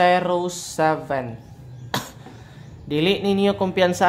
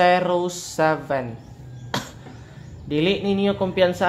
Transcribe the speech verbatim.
zero seven. Dili ninyo kumpiyansa